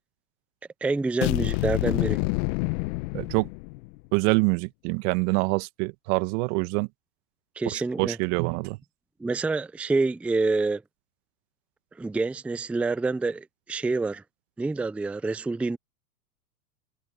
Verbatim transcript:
En güzel müziklerden biri. Eee, çok özel bir müzik diyeyim. Kendine has bir tarzı var. O yüzden hoş hoş Kesinlikle. geliyor bana da. Mesela şey, eee, genç nesillerden de şey var. Neydi adı ya? Resul'din